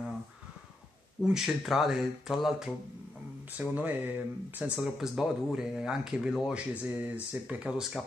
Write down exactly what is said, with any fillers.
un centrale, tra l'altro secondo me senza troppe sbavature, anche veloce, se, se per caso scappa